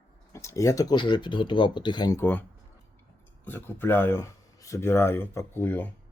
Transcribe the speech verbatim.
Я також вже підготував потихеньку, закупляю, собираю, пакую